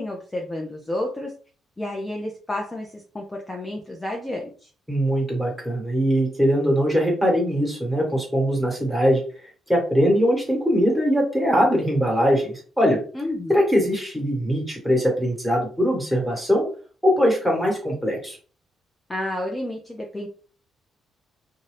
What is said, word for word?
observando os outros, e aí eles passam esses comportamentos adiante. Muito bacana. E querendo ou não, já reparei nisso, né, com os pombos na cidade, que aprendem onde tem comida e até abrem embalagens. Olha, Uhum. será que existe limite para esse aprendizado por observação ou pode ficar mais complexo? Ah, o limite depende